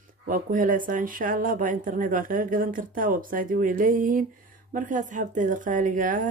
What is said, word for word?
واكو هلاسا إن شاء الله با إنترنت واكا قدن كرتا ويب سايت ويليهين مركز حبتي دقاليقا